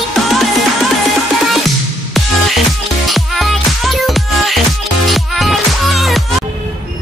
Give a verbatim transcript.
(no speech)